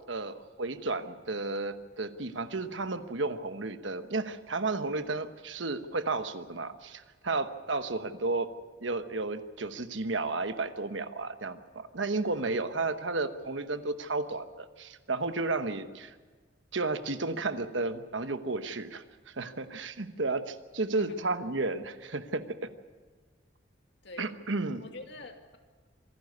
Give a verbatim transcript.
呃回转的的地方，就是他们不用红绿灯，因为台湾的红绿灯是会倒数的嘛，它要倒数很多，有有九十几秒啊，一百多秒啊这样子嘛。那英国没有，它的它的红绿灯都超短的，然后就让你就要集中看着灯，然后就过去。对啊，这这是差很远。对，我觉得